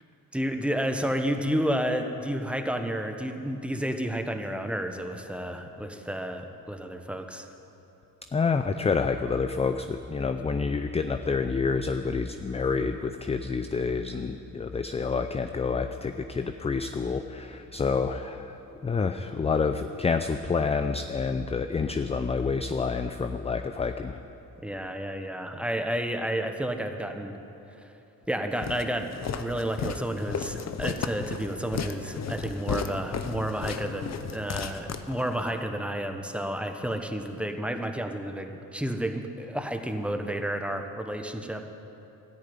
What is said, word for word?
Do you do, uh, so are you do you uh, do you hike on your do you these days do you hike on your own or is it with uh with uh with other folks? Uh, I try to hike with other folks, but you know, when you're getting up there in years, everybody's married with kids these days, and you know, they say, "Oh, I can't go. I have to take the kid to preschool." So, uh, a lot of canceled plans and uh, inches on my waistline from lack of hiking. Yeah, yeah, yeah. I I I I feel like I've gotten yeah I got I got really lucky with someone who's uh, to to be with someone who's I think more of a more of a hiker than uh, more of a hiker than I am. So I feel like she's the big my my fiance is a big she's a big hiking motivator in our relationship.